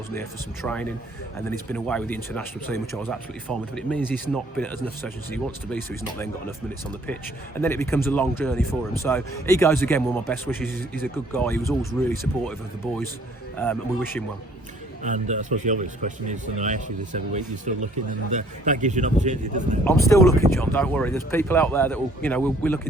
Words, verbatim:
there for some training, and then he's been away with the international team, which I was absolutely fine with, but it means he's not been at as enough sessions as he wants to be, so he's not then got enough minutes on the pitch, and then it becomes a long journey for him. So he goes again with my best wishes. He's, he's a good guy. He was always really supportive of the boys, um, and we wish him well. And uh, I suppose the obvious question is, and I ask you this every week, you're still looking, and uh, that gives you an opportunity, doesn't it? I'm still looking, John, don't worry. There's people out there that will, you know, we're, we're looking